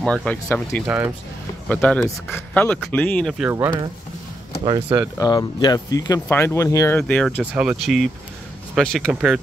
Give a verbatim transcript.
marked like seventeen times, but that is hella clean if you're a runner. Like I said, um, yeah, if you can find one here, they are just hella cheap, especially compared